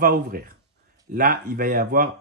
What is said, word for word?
va ouvrir. Là, il va y avoir